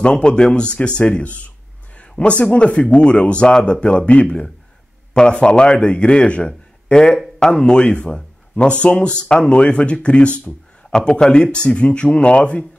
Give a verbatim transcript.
Não podemos esquecer isso. Uma segunda figura usada pela Bíblia para falar da igreja é a noiva. Nós somos a noiva de Cristo. Apocalipse vinte e um, nove